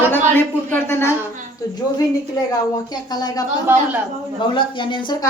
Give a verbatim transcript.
में पुट कर देना, तो जो भी निकलेगा वो क्या कहलाएगा आपका? बहुलक। बहुलक यानी आंसर